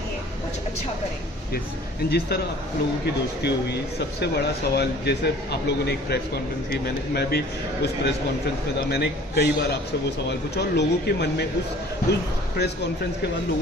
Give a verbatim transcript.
कुछ अच्छा करें। Yes yes. जिस तरह आप लोगों की दोस्ती हुई, सबसे बड़ा सवाल, जैसे आप लोगों ने एक प्रेस कॉन्फ्रेंस की, मैंने मैं भी उस प्रेस कॉन्फ्रेंस में था, मैंने कई बार आपसे वो सवाल पूछा और लोगों के मन में उस उस प्रेस कॉन्फ्रेंस के बाद लोगों